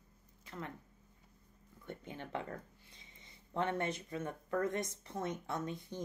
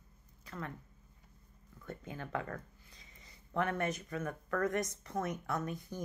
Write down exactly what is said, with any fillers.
Come on. Quit being a bugger. Want to measure from the furthest point on the heel.